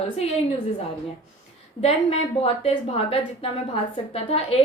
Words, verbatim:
से यही न्यूज़ेस आ रही हैं। देन मैं बहुत तेज़ भागा जितना मैं भाग सकता था। एक